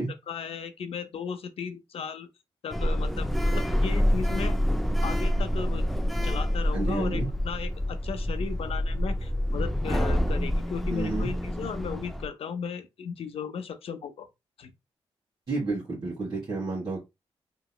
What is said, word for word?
रखा है कि मैं दो से तीन साल तक मतलब मतलब ये चीज़ मैं आगे तक ब चलाता हाँ रहूँगा जी, हाँ और एक जी। अपना एक अच्छा शरीर बनाने में मदद क करेगी क्योंकि मेरे को ये चीज़ है और मैं उम्मीद करता हूँ मैं इन चीज़ों में सक्षम हो पाऊँ। जी। जी, बिल्कुल, बिल्कुल। देखिए, मैं मानता हूँ